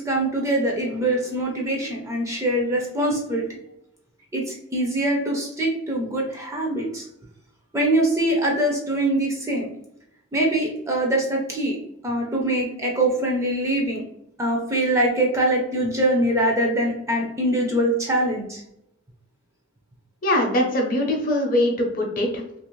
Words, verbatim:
come together, it builds motivation and shared responsibility. It's easier to stick to good habits when you see others doing the same. Maybe uh, that's the key uh, to make eco friendly living uh, feel like a collective journey rather than an individual challenge. Yeah, that's a beautiful way to put it.